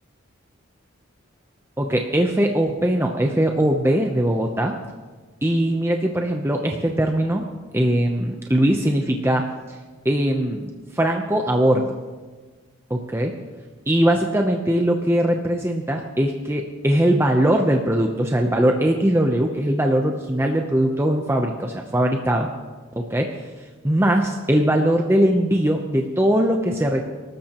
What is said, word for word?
Ok, F O P no, F O B de Bogotá. Y mira que, por ejemplo, este término, eh, Luis, significa eh, franco aborto. Ok. Y básicamente lo que representa es que es el valor del producto, o sea, el valor X W, que es el valor original del producto en fábrica, o sea, fabricado. Ok. Más el valor del envío de todo lo que se